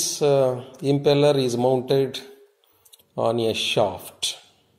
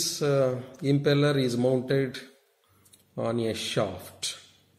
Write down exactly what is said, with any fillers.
uh, impeller is mounted on a shaft.